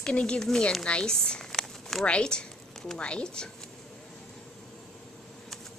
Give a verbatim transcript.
It's going to give me a nice bright light.